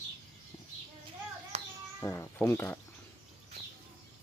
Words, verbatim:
ผมก็